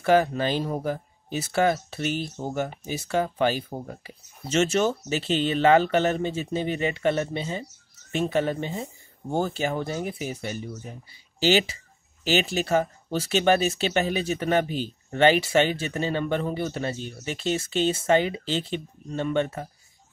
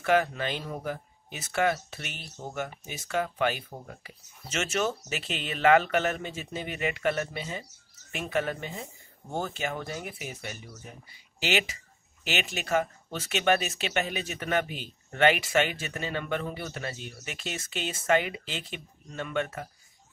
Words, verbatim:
इसका नाइन होगा, इसका थ्री होगा, इसका फाइव होगा। जो जो देखिए ये लाल कलर में जितने भी रेड कलर में है, पिंक कलर में है, वो क्या हो जाएंगे, फेस वैल्यू हो जाएंगे। एट एट लिखा, उसके बाद इसके पहले जितना भी राइट साइड जितने नंबर होंगे उतना जीरो। देखिए इसके इस साइड एक ही नंबर था,